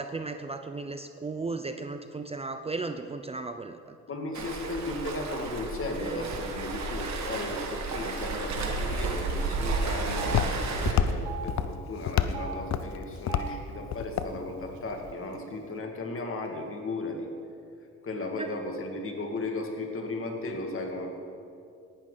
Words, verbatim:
prima hai trovato mille scuse, che non ti funzionava quello, non ti funzionava quello. Ma mi chiesto che in casa non insieme. Neanche a mia madre, figurati, quella poi dopo se le dico pure che ho scritto prima a te lo sai, ma